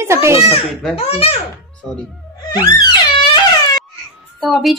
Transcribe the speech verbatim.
सफेद सफेद सॉरी। तो अभी